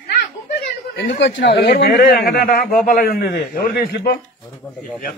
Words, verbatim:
ఎందుకు వచ్చినావు? గోపాలయ్య ఉంది ఇది. ఎవరు తీసి స్లిప్?